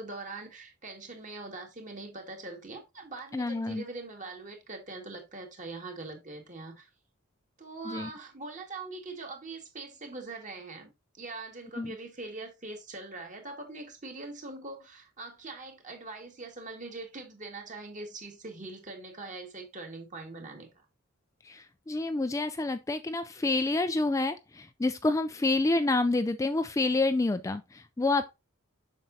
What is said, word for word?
दौरान टेंशन में या उदासी में नहीं पता चलती है। बाद में जब हाँ, धीरे-धीरे हम इवैल्यूएट करते हैं तो लगता है अच्छा यहाँ गलत गए थे यहाँ। तो जी। अ, बोलना चाहूँगी कि जो अभी इस फेज़ से गुज़र रहे हैं या जिनको हुँ, अभी-अभी फेलियर फेज़ चल रहा है, तो आप अपने एक्सपीरियंस से उनको अ, क्या एक एडवाइस या समझ लीजिए टिप्स देना चाहेंगे इस चीज़ से हील करने का या इसे एक टर्निंग पॉइंट बनाने का? जी, मुझे ऐसा लगता है कि ना फेलियर जो है, जिसको हम फेलियर नाम दे देते हैं, वो फेलियर नहीं होता। वो आप